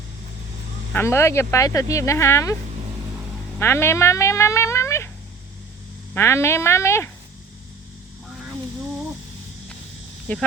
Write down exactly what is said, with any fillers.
หำเอ้ยอย่าไปเถอะทีบนะหำมาเมมาเมมาเมมาเมมาเมมาเม